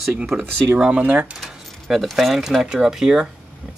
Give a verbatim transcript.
so you can put a C D ROM in there. We have the fan connector up here.